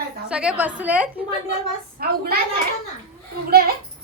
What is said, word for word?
सगळे बसलेत.